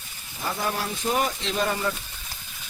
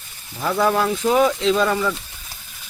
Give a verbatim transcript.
ভাজা মাংস এবার আমরা